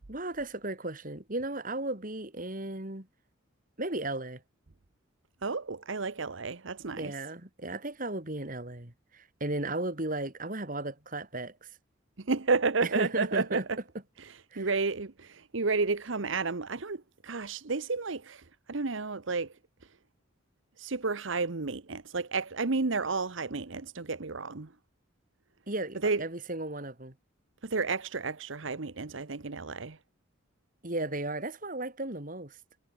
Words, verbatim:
Wow, that's a great question. You know what? I would be in maybe L A. Oh, I like L A. That's nice. Yeah, yeah, I think I would be in L A. And then I would be like, I would have all the clapbacks. You ready? You ready to come at them? I don't. Gosh, they seem like I don't know, like super high maintenance. Like ex- I mean, they're all high maintenance. Don't get me wrong, Yeah, but like they every single one of them. but they're extra extra high maintenance. I think in L A. Yeah, they are. That's why I like them the most.